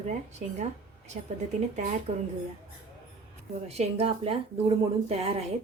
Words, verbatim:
शेंगा अशा पद्धतीने तयार करून घेऊया. बघा शेंगा आपल्या दूध मोडून तयार आहेत.